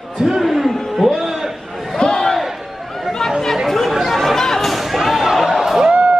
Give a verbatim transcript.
two, one.